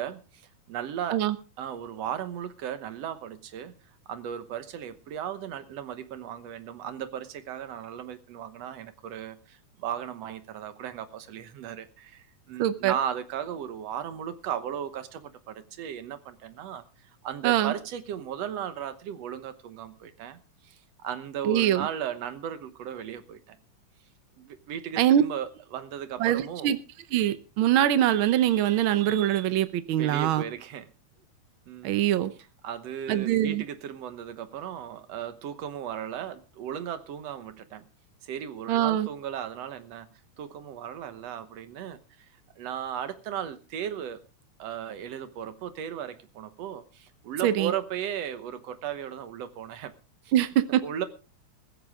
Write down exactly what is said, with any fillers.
நல்லா ஆ. அ ஒரு வாரம் முழுக்க நல்லா படிச்சு, அந்த ஒரு பரீட்சையில எப்படியாவது நல்ல மதிப்பெண் வாங்க வேண்டும். அந்த பரீட்சைக்காக நான் நல்ல மதிப்பெண் வாங்குனா, எனக்கு ஒரு வாகனம் வாங்கி தரதா கூட எங்க அப்பா சொல்லியிருந்தாரு. ம் சூப்பர். நான் அதுக்காக ஒரு வாரம் முழுக்க அவ்வளோ கஷ்டப்பட்டு படிச்சு என்ன பண்ணிட்டேன்னா, அந்த ஆ. பரீட்சைக்கு முதல் நாள் ராத்திரி ஒழுங்கா தூங்காம போயிட்டேன். அந்த ஒரு ஐயய்யோ! நாள் நண்பர்கள் கூட வெளிய போயிட்டேன். வீ வீட்டுக்கு என் திரும்ப வந்ததுக்கு அப்புறமும் பரீட்சைக்கு முன்னாடி நாள் வந்து நீங்க வந்து நண்பர்களோட வெளிய போயிட்டீங்களா? வெளிய போயிருக்கேன். ம். ஐயோ! அது அது வீட்டுக்கு திரும்ப வந்ததுக்கப்புறம் அ தூக்கமும் வரல. ஒழுங்கா தூங்காம விட்டுட்டேன். சரி ஒரு ஆ. நாள் தூங்கல, அதனால என்ன? தூக்கமும் வரலல்ல அப்படின்னு, நான் அடுத்த நாள் தேர்வு அ எழுத போறப்போ, தேர்வு அறைக்கு போனப்போ, உள்ள சரி. போறப்பயே ஒரு கொட்டாவியோட தான் உள்ள போனேன். உள்ள